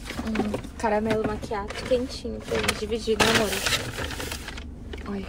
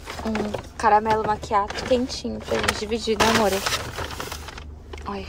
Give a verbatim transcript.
um caramelo macchiato quentinho pra gente dividir, né, amor? Olha.